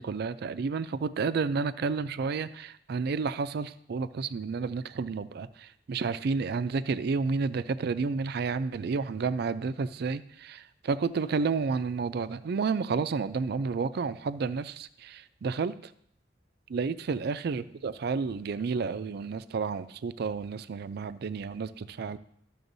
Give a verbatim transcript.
كلها تقريبا، فكنت قادر ان انا اتكلم شويه عن ايه اللي حصل في اولى قسم، اننا بندخل نبقى مش عارفين هنذاكر ايه ومين الدكاتره دي ومين هيعمل ايه وهنجمع الداتا ازاي. فكنت بكلمهم عن الموضوع ده. المهم خلاص انا قدام الامر الواقع ومحضر نفسي. دخلت، لقيت في الاخر ردود افعال جميله قوي، والناس طالعه مبسوطه، والناس مجمعه الدنيا، والناس بتتفاعل.